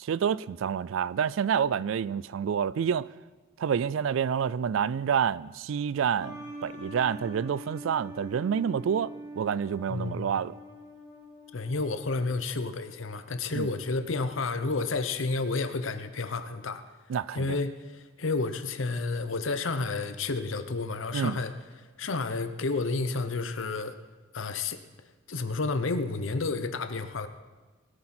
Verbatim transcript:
其实都是挺脏乱差的，但是现在我感觉已经强多了，毕竟它北京现在变成了什么南站、西站、北站，它人都分散了，它人没那么多，我感觉就没有那么乱了。对，因为我后来没有去过北京嘛，但其实我觉得变化，如果我再去，应该我也会感觉变化很大。那肯定。因为因为我之前我在上海去的比较多嘛，然后上海、嗯、上海给我的印象就是啊，就怎么说呢，每五年都有一个大变化。